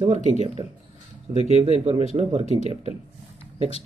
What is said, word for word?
the working capital. So they gave the information of working capital. Next.